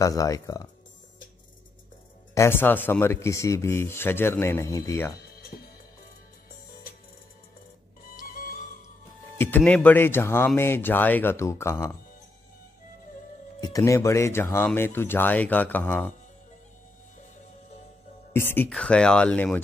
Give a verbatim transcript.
का जायका। ऐसा समर किसी भी शजर ने नहीं दिया। इतने बड़े जहां में जाएगा तू कहां, इतने बड़े जहां में तू जाएगा कहां, इस एक ख्याल ने मुझे